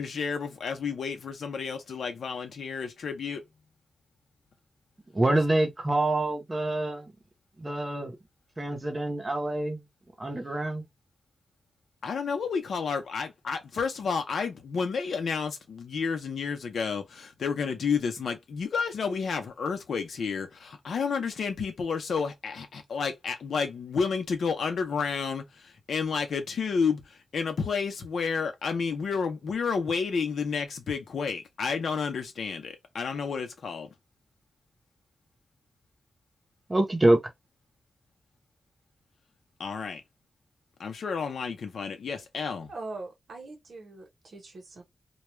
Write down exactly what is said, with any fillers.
share before, as we wait for somebody else to like volunteer as tribute? What do they call the the transit in L A underground? I don't know what we call our. I, I first of all, I when they announced years and years ago they were going to do this, I'm like, you guys know we have earthquakes here. I don't understand people are so like like willing to go underground in like a tube in a place where, I mean, we were we were awaiting the next big quake. I don't understand it. I don't know what it's called. Okie doke. All right. I'm sure online you can find it. Yes, Elle. Oh, I used to teach some